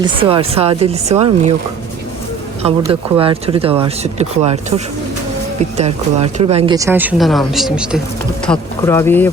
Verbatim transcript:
Sadelisi var. Sadelisi var mı? Yok. Ha burada kuvertürü de var. Sütlü kuvertür. Bitter kuvertür. Ben geçen şundan almıştım işte. Tat kurabiye